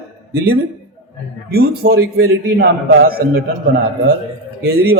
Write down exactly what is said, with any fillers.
दिल्ली में youth for equality नाम का संगठन बनाकर केजरीवाल